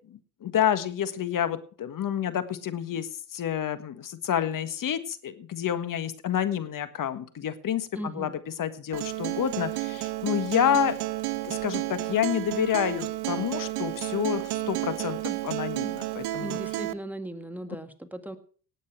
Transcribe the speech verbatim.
Даже если я вот, ну, у меня, допустим, есть, э, социальная сеть, э, где у меня есть анонимный аккаунт, где я, в принципе, могла Мгм. бы писать и делать что угодно, но я, скажем так, я не доверяю тому, что всё сто процентов анонимно, поэтому Действительно анонимно, ну вот да, что потом